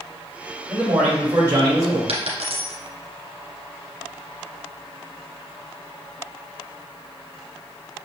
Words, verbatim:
in the morning before Johnny was awake.